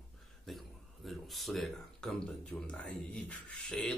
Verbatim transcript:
那种那种撕裂感，根本就难以抑制，谁